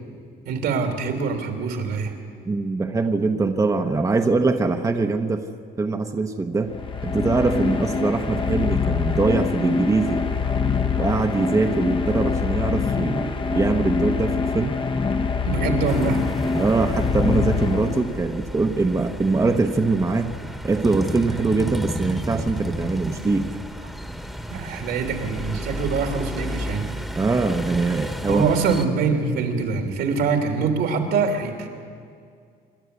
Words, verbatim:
انت بتحبه ولا بتحبوش ولا ايه؟ بحبه جدا طبعا. انا عايز اقول لك على حاجه جامده في فيلم عسل اسود ده. انت تعرف ان اصلا احمد حلمي كان ضايع في الانجليزي وقعد يذاكر ويتدرب عشان يعرف يعمل الدور ده في الفيلم. بجد والله؟ اه، حتى منى زكي مراته كانت بتقول لما لما قرأت الفيلم معاه، قالت له هو الفيلم حلو جدا بس ما ينفعش انت اللي تعمله، مش ليك. لقيتك شكله بقى خالص انجلش يعني. اه يعني هو هو اصلا باين في الفيلم كده، يعني الفيلم فعلا كان نطقه حتى يعني